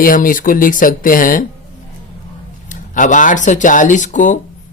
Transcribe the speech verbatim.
हम इसको लिख सकते हैं। अब आठ सौ चालीस को